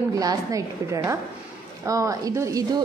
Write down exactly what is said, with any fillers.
ಗ್ಲಾಸ್ನ ಇಟ್ಬಿಡೋಣ. ಇದು ಇದು